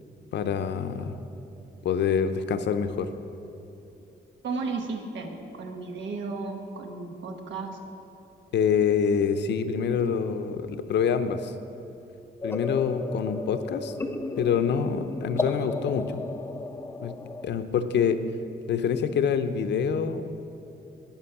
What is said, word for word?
para poder descansar mejor. ¿Cómo lo hiciste? ¿Con video? ¿Con podcast? Eh, sí, primero lo, lo probé ambas. Primero con un podcast, pero no, en realidad no me gustó mucho. Eh, Porque la diferencia es que era el video